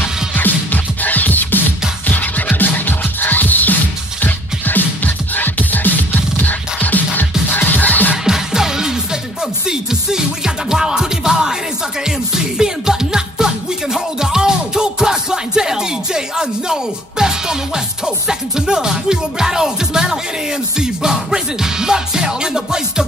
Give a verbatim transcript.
C to C, we got the power to devour any sucker M C. Being but not front, we can hold our own to crush clientele. D J unknown, best on the West Coast, second to none. We will battle, dismantle any M C bum, raising my tail in the place to